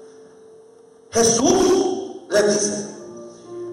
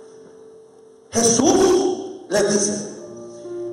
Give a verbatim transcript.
Jesús le dice: